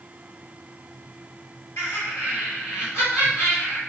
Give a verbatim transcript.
(no speech)